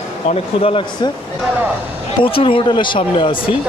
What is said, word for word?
অনেক ক্ষুধা লাগছে, প্রচুর হোটেলের সামনে আছি।